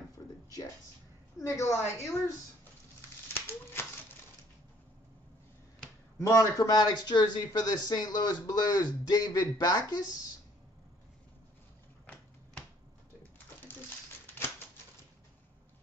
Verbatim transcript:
for the Jets. Nikolai Ehlers. Monochromatics jersey for the Saint Louis Blues, David Backes.